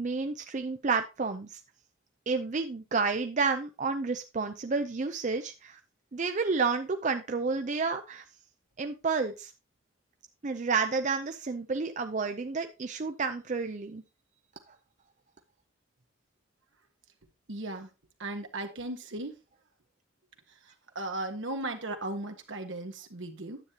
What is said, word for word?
mainstream platforms. If we guide them on responsible usage, they will learn to control their impulse rather than the simply avoiding the issue temporarily. Yeah, and I can say uh, no matter how much guidance we give,